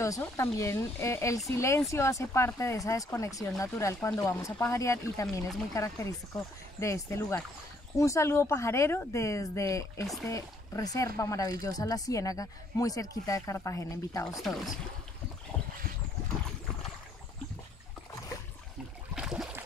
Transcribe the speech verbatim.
También eh, el silencio hace parte de esa desconexión natural cuando vamos a pajarear y también es muy característico de este lugar. Un saludo pajarero desde esta reserva maravillosa La Ciénaga, muy cerquita de Cartagena, invitados todos.